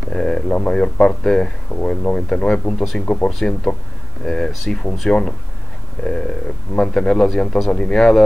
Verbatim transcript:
eh, la mayor parte o el noventa y nueve punto cinco por ciento eh, sí funciona. Eh, mantener las llantas alineadas,